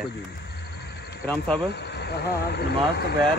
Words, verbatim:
इकराम साहब नमाज तो बैर